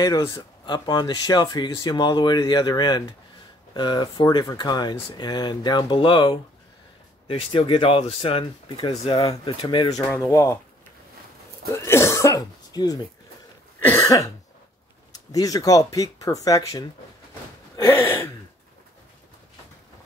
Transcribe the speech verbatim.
Tomatoes up on the shelf here, you can see them all the way to the other end, uh, four different kinds, and down below they still get all the sun because uh, the tomatoes are on the wall. Excuse me. These are called Peak Perfection.